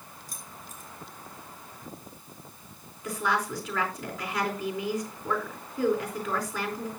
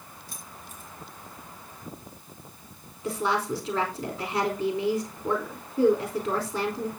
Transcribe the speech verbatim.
The slash was directed at the head of the amazed porter, who, as the door slammed in